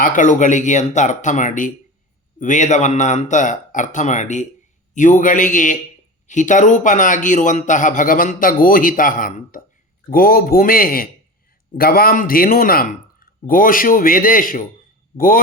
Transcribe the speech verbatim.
ಆಕಳುಗಳಿಗೆ ಅಂತ ಅರ್ಥ ಮಾಡಿ, ವೇದವನ್ನು ಅಂತ ಅರ್ಥ ಮಾಡಿ, ಇವುಗಳಿಗೆ ಹಿತರೂಪನಾಗಿರುವಂತಹ ಭಗವಂತ ಗೋಹಿತ ಅಂತ. ಗೋ ಭೂಮೇ ಗವಾಂ ಧೇನೂನಾಂ ಗೋಷು ವೇದೇಶು ಗೋ